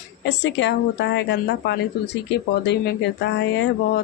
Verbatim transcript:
इससे क्या होता है, गंदा पानी तुलसी के पौधे में गिरता है। यह बहुत